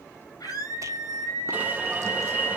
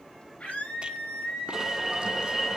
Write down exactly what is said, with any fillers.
(no speech)